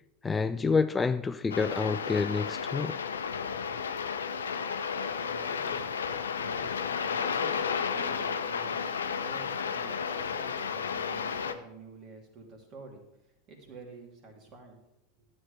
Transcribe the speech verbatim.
and you are trying to figure out their next move. uh, new layers to the story. It's very satisfying.